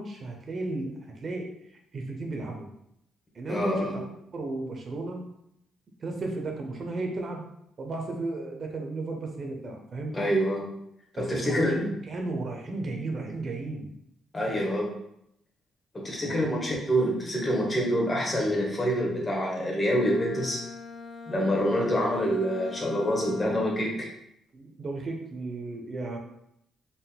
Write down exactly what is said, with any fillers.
ماتش هتلاقي ال- هتلاقي الفرقتين بيلعبوا. انما الماتش بتاع اه ليفر وبرشلونه ثلاثة صفر ده كان برشلونه هي بتلعب، و4 صفر ده كان ليفر بس هي اللي بتلعب، فاهم؟ ايوه. طب بس تفتكر. الماتشين كانوا رايحين جايين رايحين جايين. ايوه. طب تفتكر الماتشين دول تفتكر الماتشين دول احسن من الفاينل بتاع الريال ويوفنتوس لما رونالدو عمل الشقلباز وده دبل كيك؟ دبل كيك.